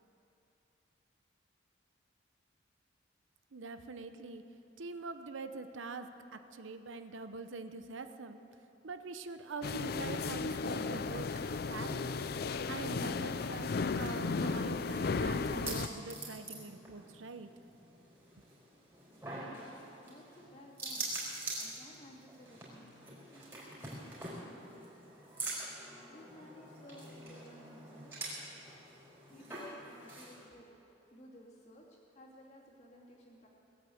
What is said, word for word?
Definitely. Teamwork divides a task actually and doubles the enthusiasm. But we should also learn how to split the work happens. I mean, we can talk about this writing reports, right? do the research as well as the presentation part.